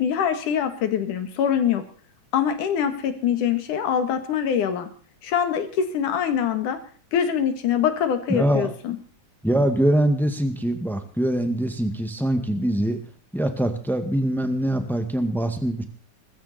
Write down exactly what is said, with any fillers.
Her şeyi affedebilirim, sorun yok. Ama en affetmeyeceğim şey aldatma ve yalan. Şu anda ikisini aynı anda gözümün içine baka baka Ya yapıyorsun. ya gören desin ki bak gören desin ki sanki bizi yatakta bilmem ne yaparken basmış